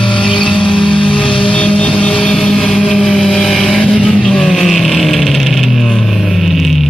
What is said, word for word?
(no speech)